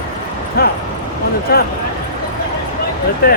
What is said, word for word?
top, on the top, right there.